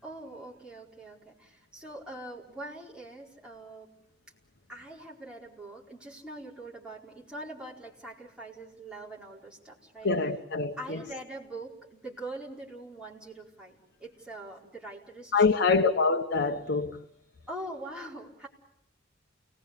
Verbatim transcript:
Oh, okay, okay, okay. So, uh, why is uh, I have read a book just now you told about me. It's all about like sacrifices, love, and all those stuffs, right? Correct, correct. I Yes. read a book, The Girl in the Room one oh five. It's uh, the writer is I Jane heard Austen. about that book. Oh, wow.